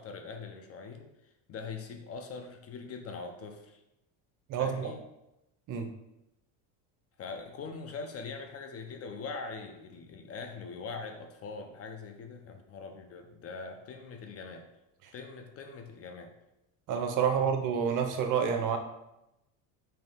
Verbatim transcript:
اكتر الاهل اللي مش واعيين، ده هيسيب اثر كبير جدا على الطفل. اه فاهمني؟ طبعا. امم. فكون مسلسل يعمل حاجه زي كده ويوعي ال- الاهل ويوعي الاطفال بحاجه زي كده، يا نهار ابيض، ده قمه الجمال، قمه قمه الجمال. انا صراحة برضو نفس الرأي، انا